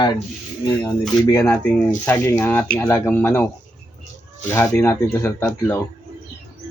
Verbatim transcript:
Ngayon, ibibigyan natin saging ang ating alagang manok. Paghati natin ito sa tatlo.